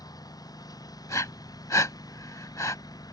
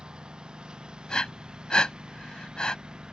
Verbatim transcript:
(no speech)